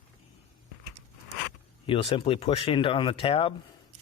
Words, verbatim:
You'll simply push in on the tab